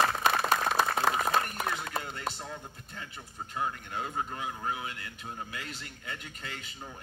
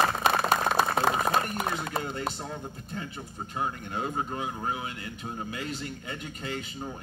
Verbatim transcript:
Over twenty years ago, they saw the potential for turning an overgrown ruin into an amazing educational